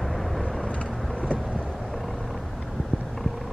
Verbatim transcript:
(no speech)